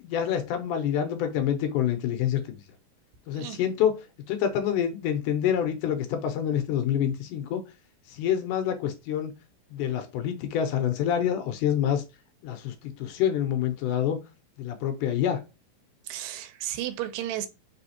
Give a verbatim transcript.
ya la están validando prácticamente con la inteligencia artificial. Entonces mm. siento, estoy tratando de, de entender ahorita lo que está pasando en este dos mil veinticinco, si es más la cuestión de las políticas arancelarias o si es más la sustitución en un momento dado de la propia I A. Sí, porque en es,